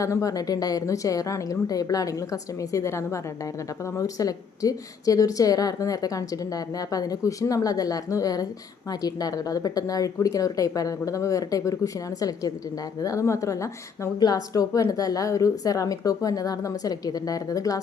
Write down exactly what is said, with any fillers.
എന്നും പറഞ്ഞിട്ടുണ്ടായിരുന്നു. ചെയർ ആണെങ്കിലും ടേബിൾ ആണെങ്കിലും കസ്റ്റമൈസ് ചെയ്ത് തരാമെന്ന് പറഞ്ഞിട്ടുണ്ടായിരുന്നു കേട്ടോ. അപ്പോൾ നമ്മൾ ഒരു സെലക്ട് ചെയ്തൊരു ചെയറായിരുന്നു നേരത്തെ കാണിച്ചിട്ടുണ്ടായിരുന്നത്. അപ്പോൾ അതിൻ്റെ കുഷൻ നമ്മൾ അതല്ലായിരുന്നു വേറെ മാറ്റിയിട്ടുണ്ടായിരുന്നു കേട്ടോ. അത് പെട്ടെന്ന് അഴുക്ക് പിടിക്കുന്ന ഒരു ടൈപ്പ് ആയിരുന്നു കൂടെ നമ്മൾ വേറെ ടൈപ്പ് ഒരു കുഷനാണ് സെലക്ട് ചെയ്തിട്ടുണ്ടായിരുന്നത്. അത് മാത്രമല്ല നമുക്ക് ഗ്ലാസ് ടോപ്പ് വന്നതല്ല, ഒരു സെറാമിക് ടോപ്പ് വന്നതാണ് നമ്മൾ സെലക്ട് ചെയ്തിട്ടുണ്ടായിരുന്നത്. ഗ്ലാസ്